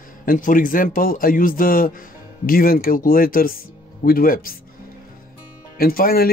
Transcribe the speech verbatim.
And for example, I use the given calculators with webs. And finally,